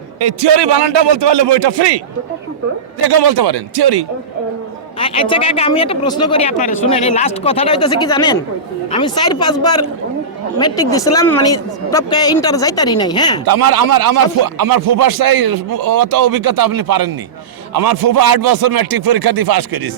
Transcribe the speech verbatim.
এই থিওরি বানানটা বলতে পারলে বইটা ফ্রি, দেখো বলতে পারেন থিওরি। আচ্ছা কাকা আমি একটা প্রশ্ন করি আপনারা শুনেন, এই লাস্ট কথাটা হইতেছে কি জানেন, আমি চার পাঁচবার মেট্রিক দিছিলাম মানে টপকে ইন্টার যাইতারি নাই। হ্যাঁ আমার আমার আমার আমার ফুফার সাই অত অভিজ্ঞতা আপনি পারেননি। আমার ফুফা আট বছর মেট্রিক পরীক্ষা দিয়ে পাস করেছে।